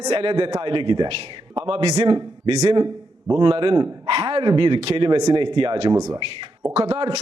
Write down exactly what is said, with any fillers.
Mesele detaylı gider. Ama bizim bizim bunların her bir kelimesine ihtiyacımız var. O kadar çok